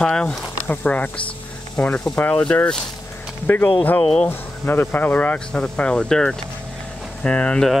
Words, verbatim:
Pile of rocks, a wonderful pile of dirt, big old hole, another pile of rocks, another pile of dirt, and uh,